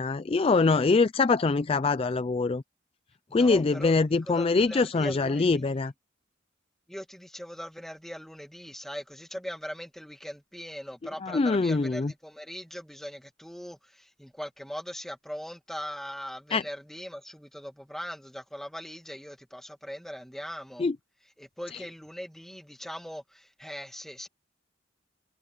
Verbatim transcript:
Eh, Io no, io il sabato non mica vado al lavoro, quindi No, del però venerdì dico dal pomeriggio venerdì sono al già lunedì. libera. Io ti dicevo dal venerdì al lunedì, sai, così ci abbiamo veramente il weekend pieno, però per andare via il Mm, venerdì pomeriggio bisogna che tu in qualche modo sia pronta eh, venerdì, ma subito dopo pranzo, già con la valigia, io ti passo a prendere e andiamo. E poi che il lunedì, diciamo, eh, se,